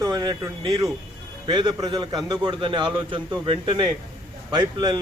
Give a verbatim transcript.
కలుషితమైనటువంటి నీరు పేద ప్రజలకు అందకూడదనే ఆలోచనతో వెంటనే పైప్ లైన్